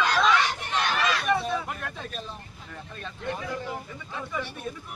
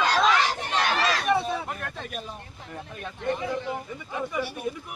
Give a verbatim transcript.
ఎందుకు